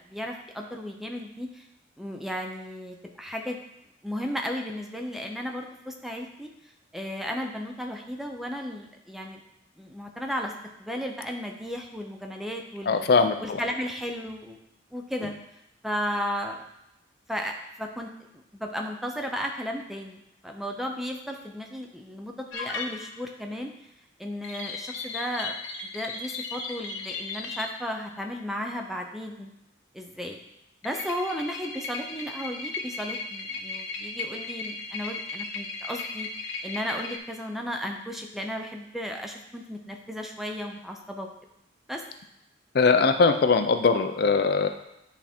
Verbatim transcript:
بيعرف يقدّر ويجامل دي م يعني تبقى حاجة مهمة أوي بالنسبة لي، لإن أنا برضه في وسط عيلتي آآ أنا البنوتة الوحيدة، وأنا ال يعني مُعتمدة على استقبال ال بقى المديح والمجاملات آه، وال فاهمِك طبعًا. والكلام الحلو وكده. ف ف فكنت بابقى منتظرة بقى كلام تاني، فالموضوع بيفضل في دماغي لمدة طويلة أوي لشهور كمان، إن الشخص ده ده دي صفاته ال اللي أنا مش عارفة هاتعامل معاها بعدين إزاي. بس هو من ناحية بيصالحني، لأ هو بييجي بيصالحني يعني وبييجي يقول لي أنا و أنا كنت قصدي إن أنا أقول لِك كذا وإن أنا أنكشِك، لإن أنا باحب أشوفِك وأنتِ متنرفزة شوية ومتعصبة وكده، بس. آآ أنا فاهمِك طبعًا، مقدّر آآ